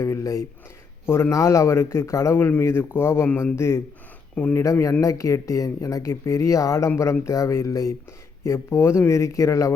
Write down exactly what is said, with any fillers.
முடியவில்லை. ஒரு நாள் அவருக்கு கடவுள் மீது கோபம் வந்து, உன்னிடம் என்ன கேட்டேன்? எனக்கு பெரிய ஆடம்பரம் தேவையில்லை, எப்போதும் இருக்கிற